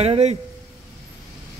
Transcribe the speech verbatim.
ra đi.